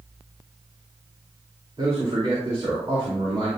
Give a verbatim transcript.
Those who forget this are often reminded